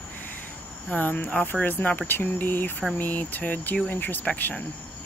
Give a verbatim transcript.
um, offers an opportunity for me to do introspection